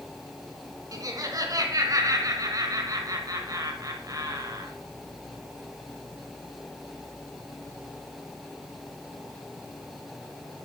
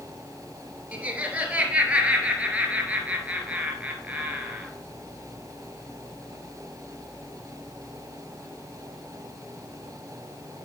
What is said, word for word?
(no speech)